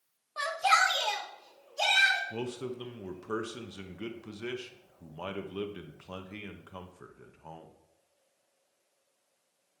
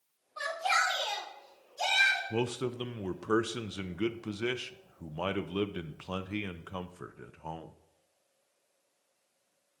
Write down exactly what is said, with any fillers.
I'll tell you. Get out! Most of them were persons in good position who might have lived in plenty and comfort at home.